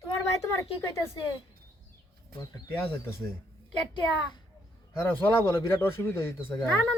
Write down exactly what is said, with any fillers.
তোমার ভাই তোমার কি কইতাছে তো একটা টিয়া যাইতাছে কে টিয়া আরে সোলা বলে বিরাট অসুবিধা হইতাছে গা না